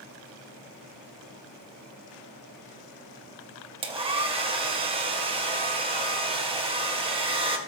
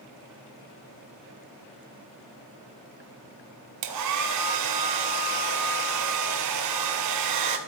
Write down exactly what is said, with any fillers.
(no speech)